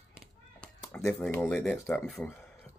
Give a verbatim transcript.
Definitely ain't gonna let that stop me from